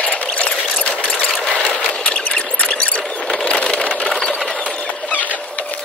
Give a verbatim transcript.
(no speech)